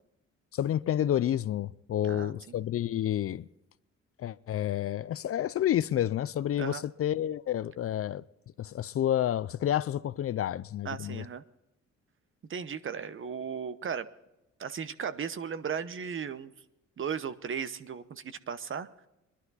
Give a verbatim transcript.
sobre empreendedorismo Ah, ou sim. sobre é, é, so- é sobre isso mesmo, né? Sobre Aham. você ter é, a a sua, você criar suas oportunidades, né, Ah, digamos sim, assim. aham. Entendi, cara. O cara, assim de cabeça eu vou lembrar de uns dois ou três assim que eu vou conseguir te passar.